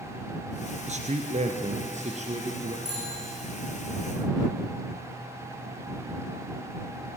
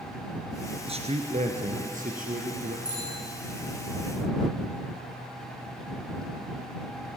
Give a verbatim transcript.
street lantern situated here.